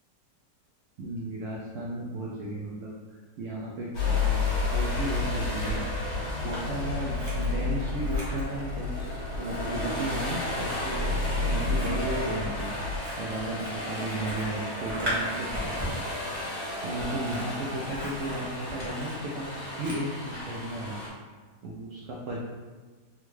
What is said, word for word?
हम्म, राजस्थान में बहुत जगह है, मतलब यहाँ पे और भी हो सकती है। कोटा में डैम्स भी बहुत है, कुछ नदी है, नदी है यहाँ पे, और अलग बहुत सारी नदियाँ हैं कोटा के पास। तो मतलब यहाँ पे कोटा के जो रास्ता है ना, उसके पास भी एक झरना है, उसका पर